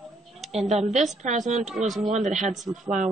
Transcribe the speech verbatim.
And then this present was one that had some flowers.